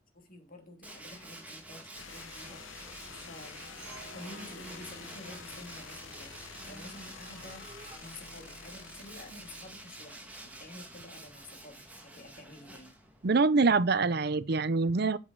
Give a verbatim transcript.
شوفي وبرضه تبقي بالك انت ما تقعدش تقولي الشعر خليني تقولي بيسألوك حاجات بتسمع مسؤوليات. يعني مثلا واحدة من صحابك حاجة بتقولي لا أنا من صحابك مش واحد أيام كل أنا من صحابك هتعملي إيه؟ بنقعد نلعب بقى ألعاب، يعني بنلعب